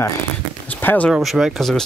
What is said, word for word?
His pails are overshot because it was